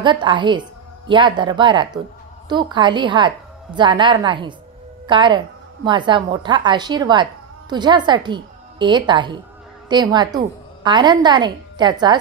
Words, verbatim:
मागत आहेस या दरबारातून तू खाली हात जाणार नाहीस, कारण माझा मोठा आशीर्वाद तुझ्यासाठी येत आहे, तेव्हा तू आनंदाने त्याचा